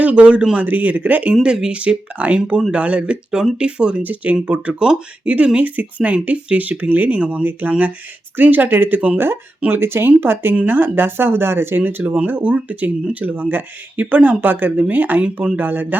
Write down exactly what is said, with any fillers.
Gold மாதிரியே இருக்கிற இந்த we shape ஐம்பவுன் dollar with twenty four inch chain போட்டிருக்கோம். இதுவுமே சிக்ஸ் நைன்ட்டி ஃப்ரீ ஷிப்பிங்லேயே நீங்கள் வாங்கிக்கலாங்க. ஸ்க்ரீன்ஷாட் எடுத்துக்கோங்க. உங்களுக்கு செயின் பார்த்தீங்கன்னா தசாவதார செயின்னு சொல்லுவாங்க, உருட்டு செயின்னு சொல்லுவாங்க. இப்போ நான் பார்க்குறதுமே ஐம்பவுன் டாலர் தான்.